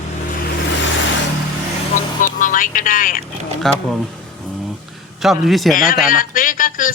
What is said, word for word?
วงกลมมาไว้ก็ได้อะครับผมชอบพิเศษนะอาจารย์นะเวลาซื้อก็คือ